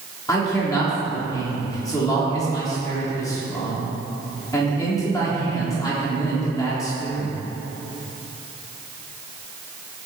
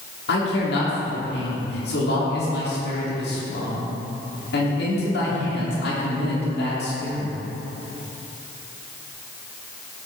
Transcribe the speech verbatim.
I care not for the pain, so long as my spirit is strong, and into thy hands I commend that spirit.